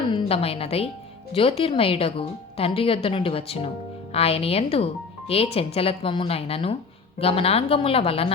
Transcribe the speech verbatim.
అందమైనదై జ్యోతిర్మయుడగు తండ్రి యొద్ద నుండి వచ్చును. ఆయన యందు ఏ చంచలత్వమునైనను గమనాంగముల వలన